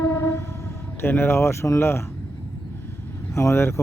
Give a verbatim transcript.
ট্রেনের আওয়াজ শুনলা? আমাদের